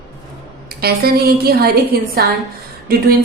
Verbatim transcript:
ऐसा नहीं है कि हर एक इंसान ड्यू टू